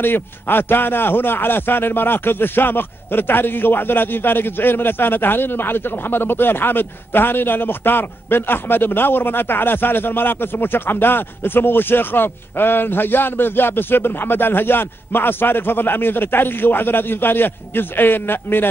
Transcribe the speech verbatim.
أتانا هنا على ثاني المراكز الشامخ ثلاثة عشر دقيقة واحد وثلاثين ثانية تسعين من الثانية. تهانينا مع الشيخ محمد مطيع الحامد، تهانينا لمختار بن أحمد مناور من أتى على ثالث المراكز سمو الشيخ حمدان سمو الشيخ نهيان بن ذياب بن سيب بن محمد النهيان مع الصادق فضل الأمين ثلاثة عشر دقيقة واحد وثلاثين ثانية تسعين من